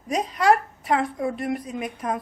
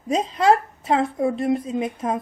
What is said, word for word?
Ve her ters ördüğümüz ilmekten